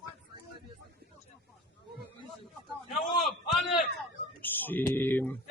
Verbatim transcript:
Și